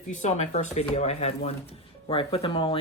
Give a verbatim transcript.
If you saw my first video, I had one where I put them all in.